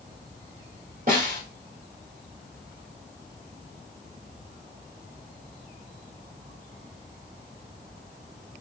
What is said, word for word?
(no speech)